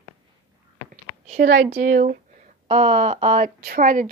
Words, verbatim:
Should I do uh uh try to